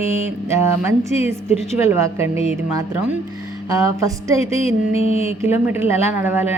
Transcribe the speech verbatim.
మంచి spiritual walk అండి ఇది మాత్రం. ఫస్ట్ అయితే ఇన్ని కిలోమీటర్లు ఎలా నడవాలి